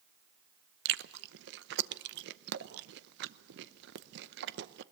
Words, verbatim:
(no speech)